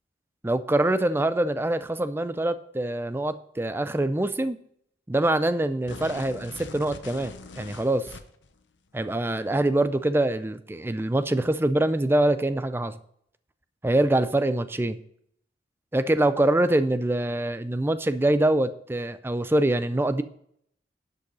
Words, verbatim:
لو قررت النهارده ان الاهلي هيتخصم منه ثلاث نقط آه، اخر الموسم، ده معناه ان إن الفرق هيبقى ست نقط كمان، يعني خلاص هيبقى الاهلي برضو كده ال- الماتش اللي خسره بيراميدز ده ولا كأن حاجه حصلت، هيرجع لفرق ماتشين. لكن لو قررت ان ال- ان الماتش الجاي دوت آه، او سوري يعني النقط دي